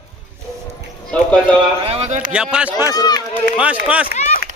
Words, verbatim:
या fast fast fast fast